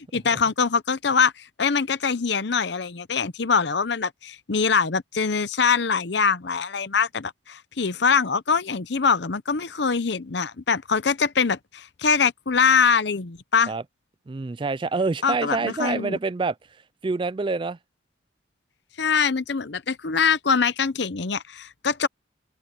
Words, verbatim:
ผีตายของกลมเขาก็จะว่าเอ้ยมันก็จะเฮี้ยนหน่อยอะไรเงี้ยก็อย่างที่บอกแล้วว่ามันแบบมีหลายแบบเจเนอเรชันหลายอย่างหลายอะไรมากแต่แบบผีฝรั่งอ๋อก็อย่างที่บอกอะมันก็ไม่เคยเห็นน่ะแบบเขาก็จะเป็นแบบแค่แดคูล่าอะไรอย่างงี้ปะครับอืมใช่ใช่เออใช่อ้อก็แบใช่ใช่บไม่ค่อยรู้มันจะเป็นแบบฟิลนั้นไปเลยเนาะใช่มันจะเหมือนแบบแดคูล่ากลัวไม้กางเขนอย่างเงี้ยก็จบ